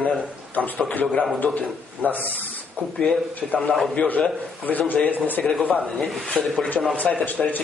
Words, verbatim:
tam sto kilogramów do tym na skupie, czy tam na odbiorze, powiedzą, że jest niesegregowany, nie? I wtedy policzą nam całe te cztery